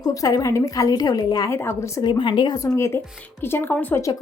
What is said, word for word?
खूप सारे भांडे मी खाली ठेवलेले आहेत. अगोदर सगळी भांडी घासून घेते. किचन काउंट स्वच्छ